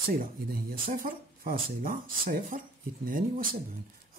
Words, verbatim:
صلة، إذا هي صفر فاصلة صفر اثنان وسبعون.